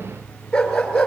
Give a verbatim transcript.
(no speech)